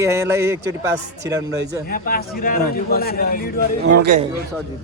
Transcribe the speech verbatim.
यहाँलाई एकचोटि पास छिराउनु रहेछ ओके